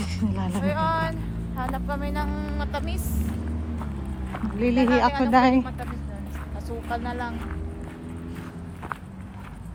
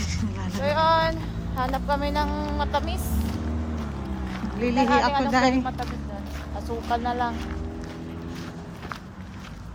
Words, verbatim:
So yun, hanap kami ng matamis. Lilihi ako dahil. Asukal na lang.